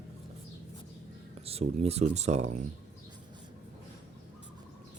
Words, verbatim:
ศูนย์มีศูนย์สอง